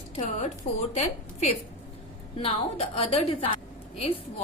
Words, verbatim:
third, fourth and fifth. Now the other design is